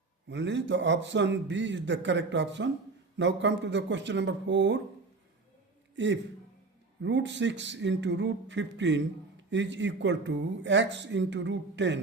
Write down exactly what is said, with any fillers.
Only the option B is the correct option. Now come to the question number four. If root six into root fifteen is equal to x into root ten,